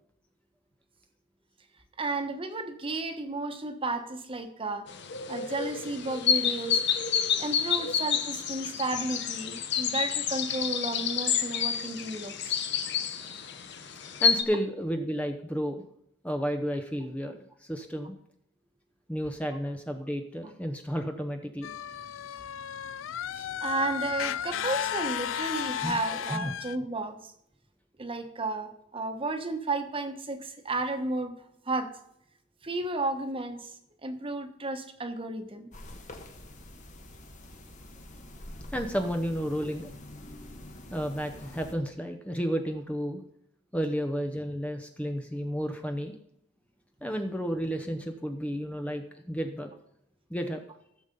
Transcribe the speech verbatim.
And we would create emotional patches like uh, uh, jealousy bug reduced, improved self-esteem stability, better control on emotional overthinking loops. And still, we'd be like, bro, uh, why do I feel weird? System, new sadness, update, uh, install automatically. And uh, couples will literally have uh, change blogs like uh, uh, version five point six added more hugs, fewer arguments, improved trust algorithm. And someone, you know, rolling uh, back happens like reverting to earlier version, less clingy, more funny. I mean, bro, relationship would be, you know, like get bug, get up.